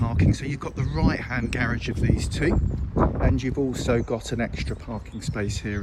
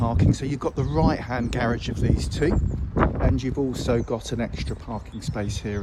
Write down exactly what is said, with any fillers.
Parking, so you've got the right hand garage of these two, and you've also got an extra parking space here